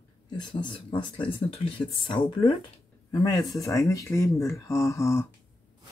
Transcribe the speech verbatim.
Ist was für Bastler, ist natürlich jetzt saublöd, wenn man jetzt das eigentlich kleben will. Haha.